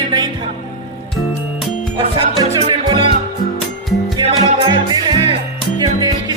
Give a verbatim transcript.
नहीं था। और सब बच्चों ने बोला कि हमारा बड़ा दिल है कि हम देश की